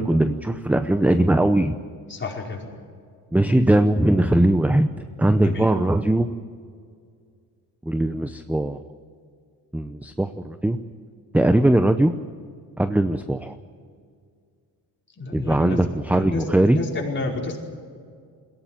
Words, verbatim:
كنا بنشوف في الافلام القديمه قوي. صح كده. ماشي، ده ممكن نخليه واحد. عندك بقى جميل. الراديو والمصباح. المصباح والراديو، تقريبا الراديو قبل المصباح. لا يبقى لا، الناس عندك محرك الناس بخاري. الناس كان بتس...